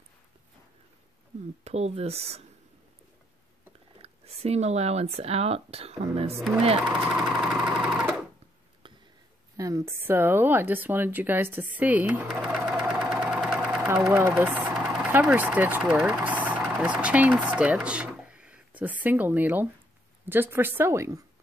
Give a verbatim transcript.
Pull this seam allowance out on this knit. And so I just wanted you guys to see how well this cover stitch works, this chain stitch. It's a single needle, just for sewing.